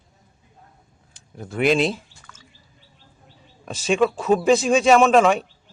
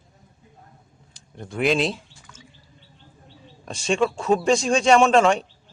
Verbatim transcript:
ধুয়ে নিই। শেকড় খুব বেশি হয়েছে এমনটা নয়,